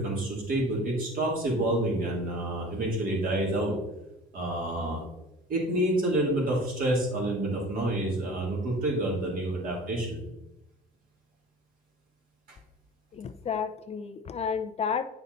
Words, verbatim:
becomes too stable, it stops evolving and uh, eventually dies out. Uh, it needs a little bit of stress, a little bit of noise uh, to trigger the new adaptation. Exactly, and that